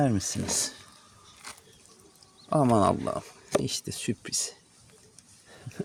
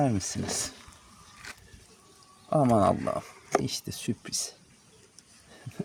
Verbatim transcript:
misiniz? Aman Allah'ım. İşte sürpriz.